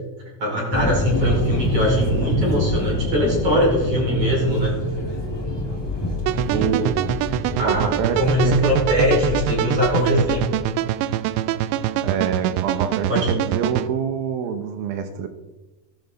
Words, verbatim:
Avatar, assim, foi um filme que eu achei muito emocionante pela história do filme mesmo, né? Ah, como eles protegem os livros ao mesmo tempo. É, o Avatar pode ser o do, dos mestres.